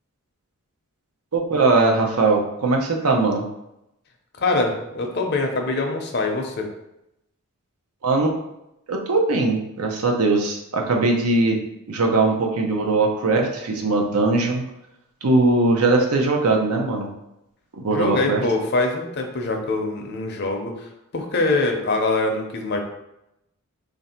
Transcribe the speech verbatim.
Opa, Rafael, como é que você tá, mano? Cara, eu tô bem, acabei de almoçar, e você? Mano, eu tô bem, graças a Deus. Acabei de jogar um pouquinho de World of Warcraft, fiz uma dungeon. Tu já deve ter jogado, né, mano? World of Joguei, Warcraft. pô, faz um tempo já que eu não jogo, porque a galera não quis mais.